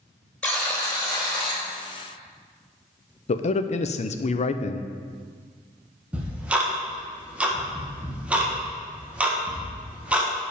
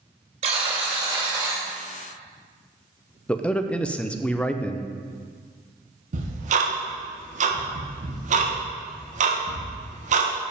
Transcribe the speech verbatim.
So out of innocence, we ripen.